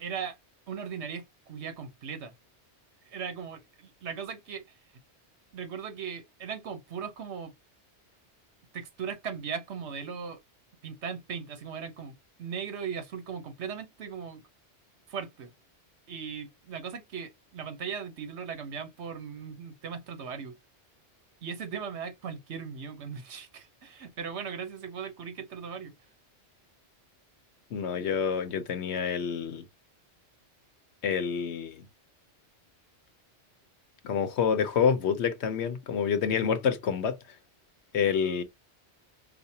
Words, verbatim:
era una ordinaria culia completa. Era como... La cosa es que... Recuerdo que eran como puros como... texturas cambiadas con modelo pintadas en Paint, así como eran como negro y azul como completamente como fuerte. Y la cosa es que la pantalla de título la cambiaban por un tema Stratovarius. Y ese tema me da cualquier miedo cuando chica. Pero bueno, gracias a ese juego descubrí que es Stratovarius. No, yo, yo tenía el... El... Como un juego de juegos bootleg también. Como yo tenía el Mortal Kombat. El...